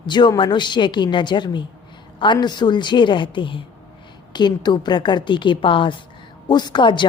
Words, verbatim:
जो मनुष्य की नज़र में अनसुलझे रहते हैं, किंतु प्रकृति के पास उसका